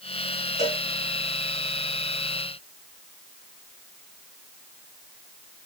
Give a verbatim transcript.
(no speech)